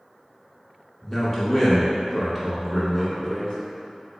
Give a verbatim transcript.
Now to win, cried Tom grimly. Great.